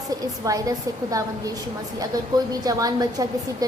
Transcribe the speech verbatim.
इस वायरस से खुदावंद यीशु मसीह, अगर कोई भी जवान बच्चा किसी